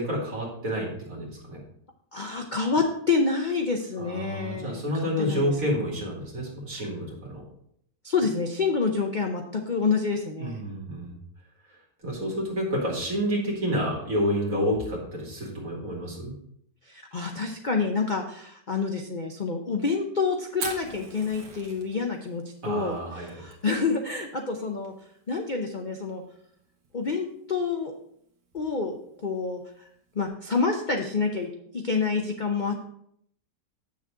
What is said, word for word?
それから変わってないって感じですかね？ああ、変わってないですああ、じゃあ、ね。そのあたりの変わってないです。条件も一緒なんですね、その寝具とかの。そうですね、寝具の条件は全く同じですうんうんうね。ん。だからそうすると結構やっぱ心理的な要因が大きかったりすると思い思います？ああ、確かになんか、あのですね、そのお弁当を作らなきゃいけないっていう嫌な気持ちと、ああ、はいはい。あとその、なんて言うんでしょうね、その、お弁当をこう、ま、冷ましたりしなきゃいいけない時間もあ